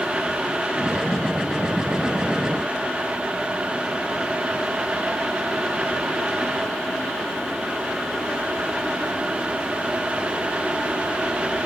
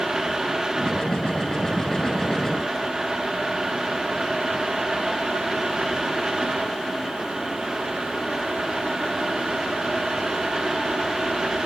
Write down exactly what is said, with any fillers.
(no speech)